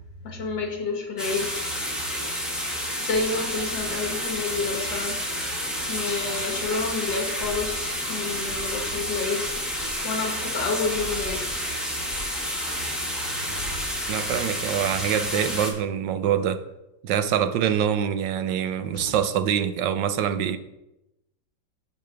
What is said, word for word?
lasciamo un bacino su lei. Tengo pensare che non mi lo sa. No, solo non mi è fuori su lei. One of the أول أنا فاهمك. هو حاجة تضايق برضه الموضوع ده، تحس على طول إنهم يعني مستقصدينك أو مثلا بي